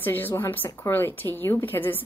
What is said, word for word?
messages will one hundred percent correlate to you because it's